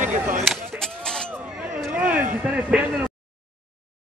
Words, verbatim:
Se están esperando.